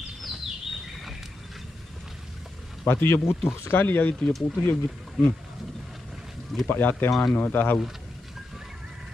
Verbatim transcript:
Batu dia putus sekali hari tu, dia putus dia hmm. Dia pak jatuh yang mana tak tahu.